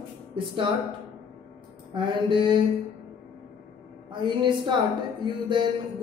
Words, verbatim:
start, and uh, in start you then